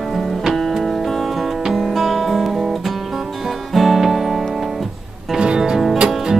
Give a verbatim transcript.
(no speech)